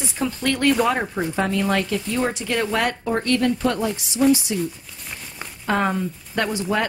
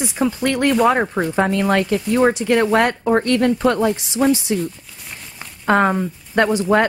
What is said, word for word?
is completely waterproof. I mean, like, if you were to get it wet or even put, like, swimsuit um, that was wet